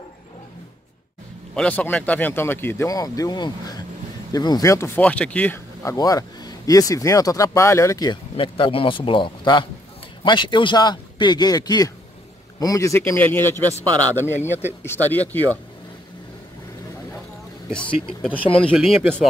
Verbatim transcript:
Olha só como é que tá ventando aqui. Deu um, deu um, teve um vento forte aqui agora. E esse vento atrapalha. Olha aqui como é que tá o nosso bloco, tá? Mas eu já peguei aqui. Vamos dizer que a minha linha já tivesse parada. A minha linha te, estaria aqui, ó. Esse, eu tô chamando de linha, pessoal.